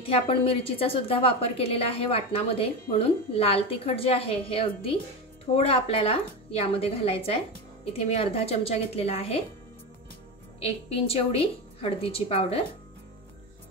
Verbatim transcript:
इथे आपण मिरचीचा सुद्धा वापर केलेला आहे वाटणामध्ये, म्हणून लाल तिखट जे आहे हे अगदी थोडं आपल्याला यामध्ये घालायचं आहे। इथे मी अर्धा चमचा घेतलेला आहे। एक पिंच एवढी हळदीची पावडर,